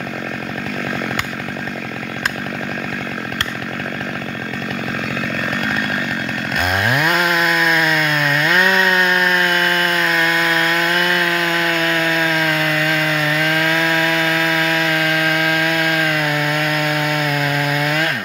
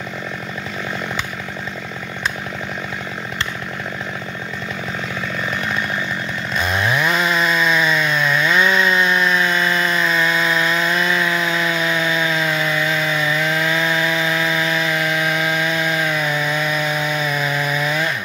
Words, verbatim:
(no speech)